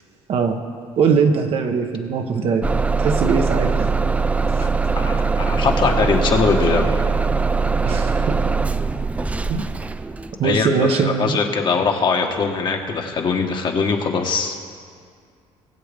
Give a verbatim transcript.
اه، قول لي انت هتعمل ايه في الموقف ده؟ يعني هتحس بايه ساعتها؟ هطلع جري مش هضرب الدولاب. هي بص يا ما باشا. فيهاش غير كده، او راح اعيط لهم هناك ودخلوني دخلوني وخلاص.